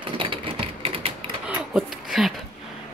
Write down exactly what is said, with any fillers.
What the crap?